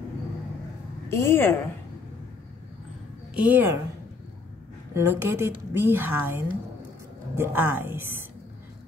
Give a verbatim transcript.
Ear. Ear. Located behind the eyes.